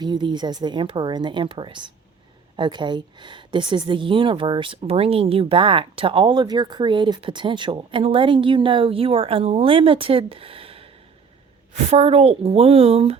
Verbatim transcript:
view these as the Emperor and the Empress. Okay, this is the universe bringing you back to all of your creative potential and letting you know you are unlimited fertile womb